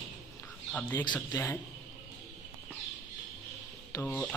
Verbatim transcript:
आप देख सकते हैं। तो